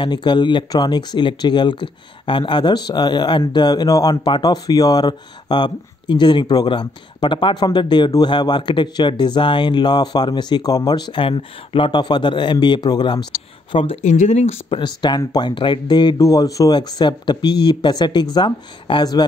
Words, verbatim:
mechanical, electronics, electrical, and others, uh, and uh, you know on part of your uh, engineering program. But apart from that, they do have architecture, design, law, pharmacy, commerce, and lot of other M B A programs. From the engineering standpoint, right, they do also accept the P E PACET exam as well